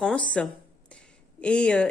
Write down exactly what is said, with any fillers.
France. Et, euh,